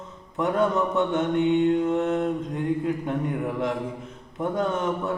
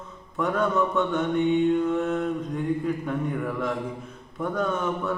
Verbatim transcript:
ಪರಮ ಪದ ನೀವ ಶ್ರೀಕೃಷ್ಣ ನೀರಲಾಗಿ ಪದ ಪರ